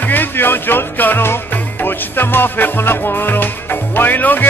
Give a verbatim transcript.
Gidio Jotkano, Pochita Mafe Konakoro, Wailo.